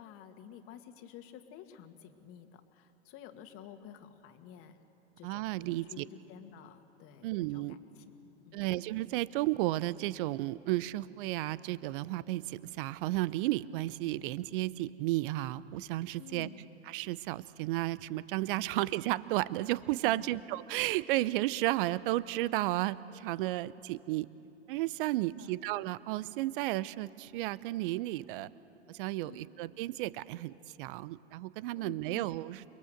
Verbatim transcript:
啊，邻里关系其实是非常紧密的，所以有的时候会很怀念这种啊，邻理解。居之间的对，那种感嗯，情，嗯。对，就是在中国的这种，嗯，社会啊，这个文化背景下，好像邻里关系连接紧密哈，互相之间嗯。大事小情啊，什么张家长李家短的，就互相这种对，平时好像都知道啊，非常地紧密。但是像你提嗯。到了，哦，现在的社区啊，跟邻里的好像有一个边界感很强，然后跟他们没有嗯。